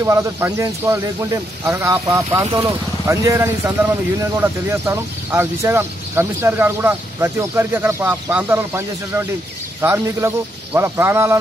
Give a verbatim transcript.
వాళ్ళతో పని చేయించుకోవాలి, లేకుంటే ఆ ప్రాంతంలో పనిచేయాలని ఈ సందర్భంగా యూనియన్ కూడా తెలియజేస్తాను. ఆ దిశగా కమిషనర్ గారు కూడా ప్రతి ఒక్కరికి అక్కడ ప్రాంతాలలో పనిచేసేటువంటి కార్మికులకు వాళ్ళ ప్రాణాలను